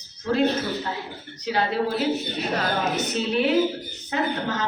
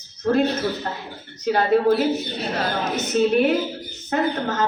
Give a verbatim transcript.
पूरित होता है। श्री राधे बोली। इसीलिए संत महा